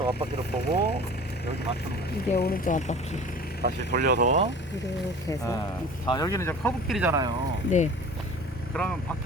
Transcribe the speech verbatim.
앞바퀴로 보고 여기 맞추는 거예요. 이게 오른쪽 앞바퀴. 다시 돌려서 이렇게 해서. 네. 자, 여기는 이제 커브길이잖아요. 네. 그러면 바퀴